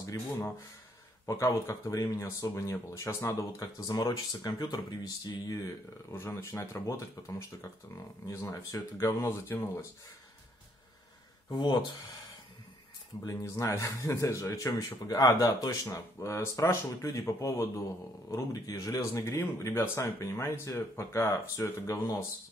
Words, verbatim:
грибу, но пока вот как-то времени особо не было. Сейчас надо вот как-то заморочиться, компьютер привести и уже начинать работать, потому что как-то, ну, не знаю, все это говно затянулось. Вот. Блин, не знаю даже, о чем еще поговорить. А, да, точно. Спрашивают люди по поводу рубрики «Железный грим». Ребят, сами понимаете, пока все это говно